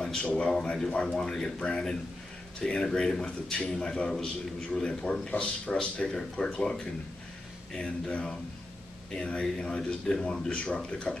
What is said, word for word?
so well, and I do. I wanted to get Brandon to integrate him with the team. I thought it was it was really important. Plus, for us to take a quick look, and and um, and I you know I just didn't want to disrupt a couple